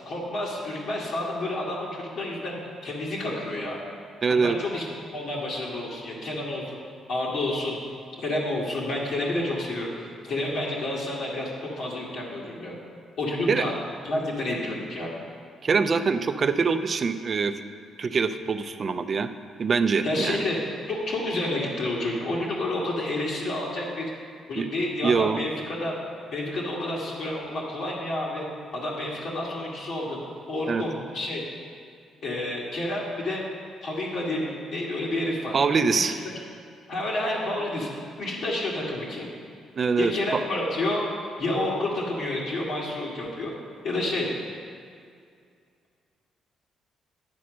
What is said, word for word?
korkmaz, ürkmez. Sağda böyle adamın çocukların yüzünden temizlik akıyor ya. Evet, evet. Ben çok istiyorum onlar başarılı olsun ya. Kenan olsun, Arda olsun, Kerem olsun. Ben Kerem'i de çok seviyorum. Kerem'i bence Galatasaray'da biraz çok fazla yüklen ödüllüyor. O çocuk Kerem, da gerçekten iyi bir çocuk ya. Kerem zaten çok kaliteli olduğu için e, Türkiye'de futbolda tutunamadı ya. Bence. Ya şimdi çok çok üzerine gittiler o çocuk. O çocuk öyle ortada eleştiri alacak bir çocuk değil ya. Yo. Benfica'da, Benfica'da o kadar skor yapmak kolay mı ya abi? Adam Benfica'dan sonra oyuncusu oldu. O evet. O şey. E, Kerem bir de Pavinga diye değil öyle bir herif var. Pavlidis. Ha öyle hayır Pavlidis. Üç taşıyor takımı ki. Evet, ya evet. Kerem var atıyor, ya Orkun takımı yönetiyor, maçlılık yapıyor. Ya da şey,